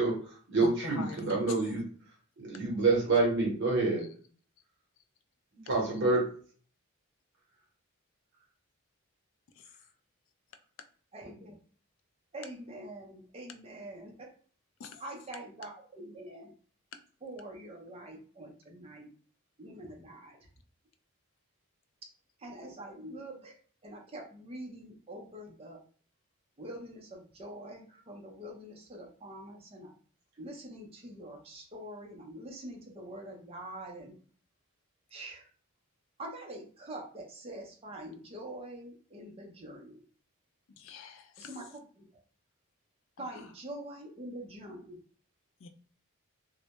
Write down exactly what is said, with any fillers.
your, your truth, because I know you you blessed like me. Go ahead, Apostle Bert. Amen. Amen. Amen. I thank God, amen, for your life on tonight, women of God. And as I look and I kept reading over the wilderness of joy, from the wilderness to the promise, and I'm listening to your story, and I'm listening to the word of God, and I got a cup that says find joy in the journey. Yes. My cup. Find joy in the journey. Yeah.